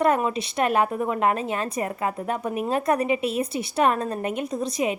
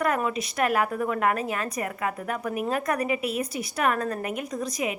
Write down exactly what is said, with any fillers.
അത്ര അങ്ങോട്ട് ഇഷ്ടമല്ലാത്തത് കൊണ്ടാണ് ഞാൻ ചേർക്കാത്തത്. അപ്പോൾ നിങ്ങൾക്ക് അതിൻ്റെ ടേസ്റ്റ് ഇഷ്ടമാണെന്നുണ്ടെങ്കിൽ തീർച്ചയായിട്ടും